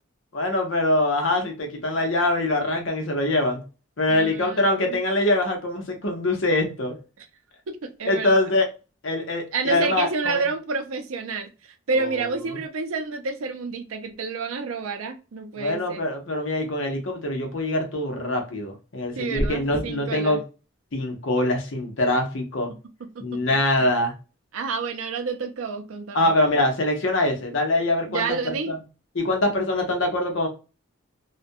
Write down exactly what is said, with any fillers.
Bueno, pero ajá, si te quitan la llave y lo arrancan y se lo llevan. Pero el helicóptero, aunque Mm, tengan la llave, ajá, ¿cómo se conduce esto? es verdad. Entonces, el, el, A no ser que sea un claro, ladrón profesional. Pero mira, voy siempre oh, pensando tercermundista, que te lo van a robar, ¿ah? No puede bueno, ser. pero, pero mira, y con el helicóptero yo puedo llegar todo rápido, en el Sí, sentido que ¿verdad? no, Sin no cola. tengo sin cola, sin tráfico, nada. Ajá, bueno, ahora te toca a vos, Ah, contame. pero mira, selecciona ese, dale ahí a ver Ya cuántas lo di. personas. ¿Y cuántas personas están de acuerdo con?